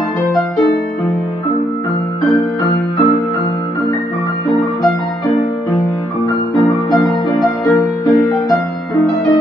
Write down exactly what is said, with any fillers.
(no speech)